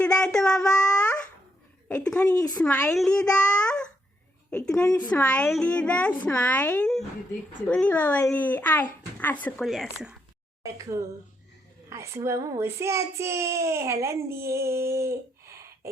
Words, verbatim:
দাও তো বাবা, একটুখানি স্মাইল দিয়ে দাও, একটুখানি স্মাইল দিয়ে দাও, স্মাইল। বলি বাবালি আয়, আসো কোলে আসো। দেখো আসু বাবু বসে আছে হেলান দিয়ে।